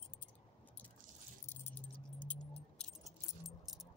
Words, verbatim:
(no speech)